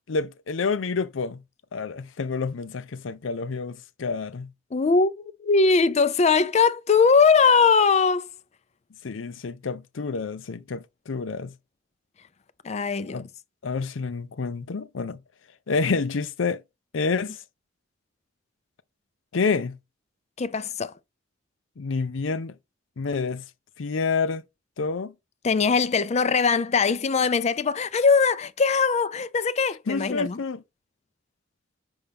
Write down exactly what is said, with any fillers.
Le- leo en mi grupo. Ahora, tengo los mensajes acá, los voy a buscar. Uy, entonces hay capturas. Sí, sí hay capturas, sí hay capturas. Ay, A, Dios. a ver si lo encuentro. Bueno, eh, el chiste es que ¿Qué pasó? ni bien me despierto. Tenías el teléfono reventadísimo de mensajes tipo, ¡ayuda! ¿Qué hago? No sé qué. Me imagino, ¿no?